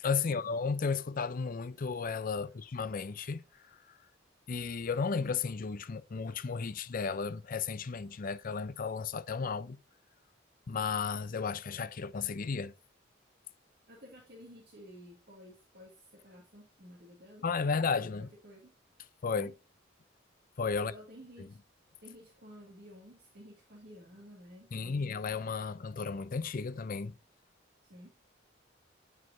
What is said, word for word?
Assim, eu não tenho escutado muito ela ultimamente. E eu não lembro, assim, de último, um último hit dela recentemente, né? Que eu lembro que ela lançou até um álbum. Mas eu acho que a Shakira conseguiria. Ela teve aquele hit pós, pós-separação do marido dela. Ah, é verdade, né? Foi. Foi, eu Mas ela lembro. tem hit. Tem hit com a Beyoncé, tem hit com a Rihanna, né? Sim, Então, ela é uma cantora muito antiga também. sim.